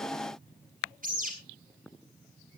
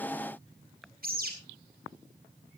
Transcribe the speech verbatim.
(no speech)